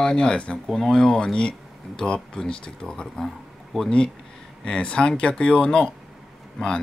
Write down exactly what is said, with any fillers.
側にはですね、このようにドアップにしていくと分かるかな。ここに、えー、三脚用の、まあ